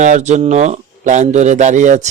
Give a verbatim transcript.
নেওয়ার জন্য লাইন ধরে দাঁড়িয়ে আছি।